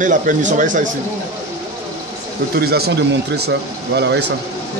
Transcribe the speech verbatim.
La permission, voyez ça ici. L'autorisation de montrer ça. Voilà, voyez ça.